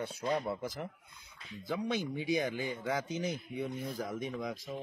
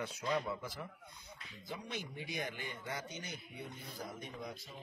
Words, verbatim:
स्वा भएको छ। जम्मै मिडियाहरूले राति नै यो न्युज हालिदिनु भएको छ।